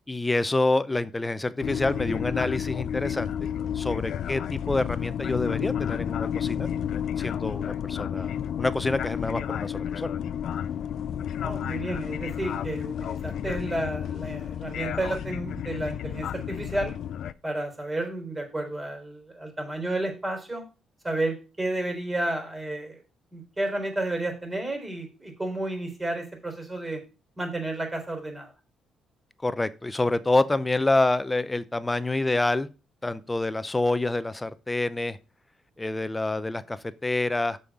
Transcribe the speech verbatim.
Y eso, la inteligencia artificial me dio un análisis interesante sobre qué tipo de herramientas yo debería tener en una cocina, siendo una persona una cocina que es nada más para una sola persona. Ah, muy bien. Es decir, que utilizaste la la herramienta de la tec de la inteligencia artificial para saber, de acuerdo al al tamaño del espacio, saber qué debería, eh, qué herramientas deberías tener y y cómo iniciar ese proceso de mantener la casa ordenada. Correcto, y sobre todo también la le el tamaño ideal, tanto de las ollas, de las sartenes, eh, de la de las cafeteras,